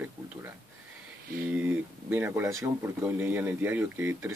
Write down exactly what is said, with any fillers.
cultural. Y viene a colación porque hoy leía en el diario que tres